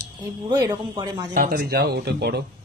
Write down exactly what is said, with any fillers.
এই বুড়ো এরকম করে মাঝে মাঝে। তাড়াতাড়ি যাও, ওটা করো।